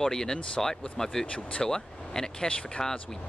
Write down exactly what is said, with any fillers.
Body and Insight with my virtual tour, and at Cash for Cars we